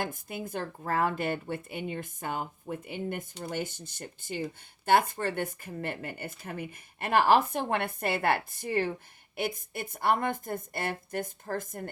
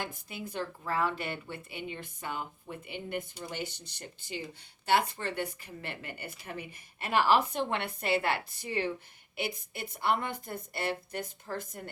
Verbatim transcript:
things are grounded within yourself, within this relationship too. That's where this commitment is coming. And I also want to say that too, it's it's almost as if this person